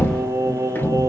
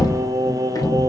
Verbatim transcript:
(no speech)